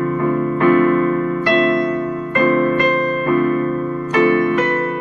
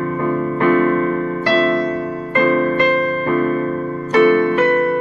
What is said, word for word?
(no speech)